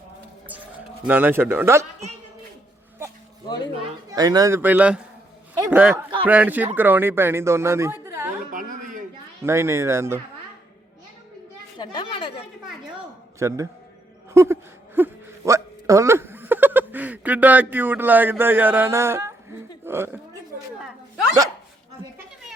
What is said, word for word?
ਨਾ ਨਾ ਛੱਡੋ ਡਲ ਇਹਨਾਂ ਚ ਪਹਿਲਾਂ ਫਰੈਂਡਸ਼ਿਪ ਕਰਾਉਣੀ ਪੈਣੀ ਦੋਨਾਂ ਦੀ ਨਹੀਂ ਨਹੀਂ ਰਹਿਣ ਦੋ ਛੱਡ ਓਏ ਕਿੱਡਾ ਕਿਊਟ ਲੱਗਦਾ ਯਾਰ ਨਾ